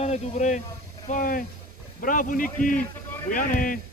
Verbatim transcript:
Dobre, fajn. Bravo, Niki. Bojane.